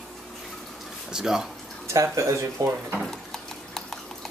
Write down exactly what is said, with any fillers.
Let's go. Tap it as you're pouring it.